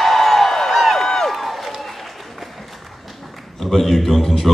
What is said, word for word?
How about you, Gun Control?